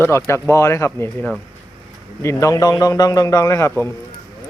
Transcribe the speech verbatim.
รถออกจากบ่อเลยครับนี่พี่น้องดินดองดองดองดองดองดองเลยครับผม